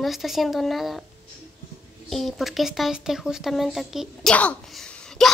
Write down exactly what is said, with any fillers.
No está haciendo nada. ¿Y por qué está este justamente aquí? ¡Yo!